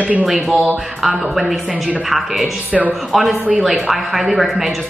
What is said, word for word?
shipping label um, when they send you the package. So honestly, like I highly recommend just